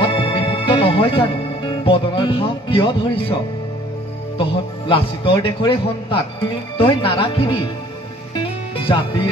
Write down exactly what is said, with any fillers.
তুমি পুত্ৰ নহয় জানো বদনৰ ভাৱ কিয় ধৰিছ তহঁত লাচিতৰ দেশৰে সন্তান তই নাৰাখিবি জাতিৰ